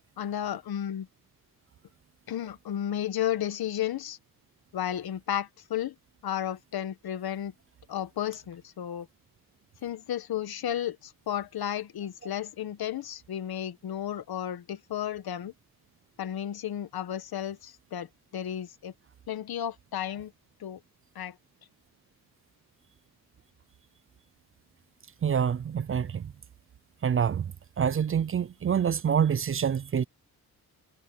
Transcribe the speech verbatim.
on the um, major decisions, while impactful, are often prevent or personal. So, since the social spotlight is less intense, we may ignore or defer them, convincing ourselves that there is a plenty of time to act. Yeah, definitely. And um, as you're thinking, even the small decisions feel